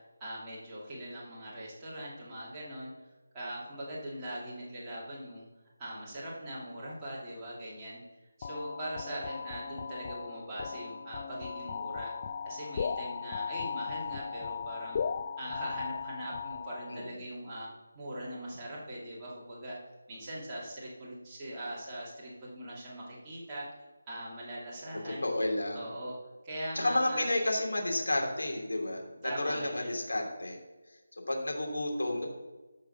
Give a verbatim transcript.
ah, medyo kilalang mga restaurant, yung mga gano'n. Ah, kumbaga do'n lagi naglalaban yung, ah, masarap na, mura pa, 'di ba, ganyan. So, para sa'kin, ah, do'n talaga bumabase yung, ah, pagiging mura. Kasi may time na ayun, mahal nga pero parang, ah, hahanap-hanapin mo pa rin talaga Mm. yung, ah, mura na masarap, eh, 'di ba? Kumbaga minsan sa street food si ah, sa street food mo lang siya makikita, ah, Oo, malalasahan, totoo yan. oo. Kaya Tsaka nga, mga ah Pinoy kasi madiskarte, eh, 'di ba? Tama Natural ka na diyan. madiskarte. So 'pag nagugutom